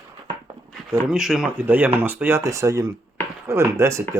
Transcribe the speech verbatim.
Перемішуємо і даємо настоятися їм хвилин десять п'ятнадцять.